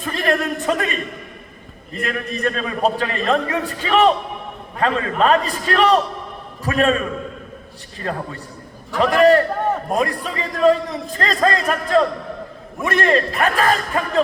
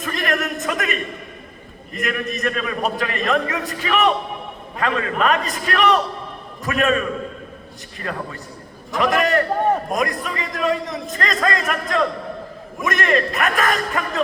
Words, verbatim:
죽이려는 저들이 이제는 이재명을 법정에 연금시키고 당을 마비시키고 분열시키려 하고 있습니다. 저들의 머릿속에 들어있는 최상의 작전, 우리의 가장 강력